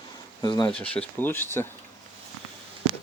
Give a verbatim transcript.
Не знаю, чи щось вийде.